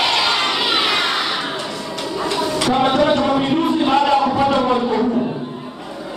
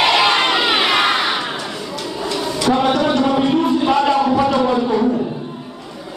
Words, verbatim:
Chama cha Mapinduzi baada ya kupata uwezo huu